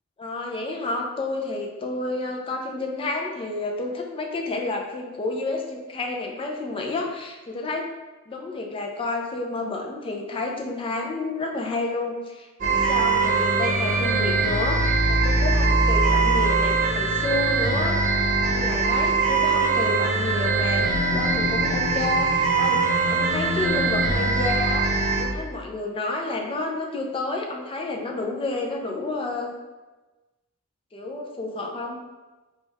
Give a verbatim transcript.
Ờ, vậy hả? Tôi thì tôi ờ, coi phim trinh thám thì ờ, tôi thích mấy cái thể loại phim của u ét u ca này, mấy phim Mỹ á, thì tôi thấy đúng thiệt là coi phim ở bển thì thấy trinh thám rất là hay luôn. Rồi sau này lên cả phim Việt nữa, mà tôi cũng không kỳ vọng nhiều tại phim ngày xưa nữa, nên là đấy tôi cũng không kỳ vọng nhiều, mà lên thì cũng ok. Ê, ông thấy cái nhân vật mang da á, tôi thấy mọi người nói là nó nó chưa tới, ông thấy là nó đủ ghê, nó đủ ờ, kiểu phù hợp không?